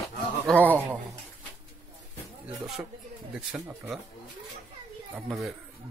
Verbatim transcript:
দর্শক দেখছেন আপনারা আপনাদের